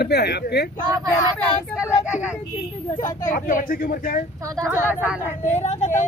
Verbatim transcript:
पे आए आपके? आपके बच्चे की उम्र क्या है? चौदह साल है।